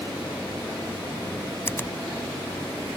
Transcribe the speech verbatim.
(no speech)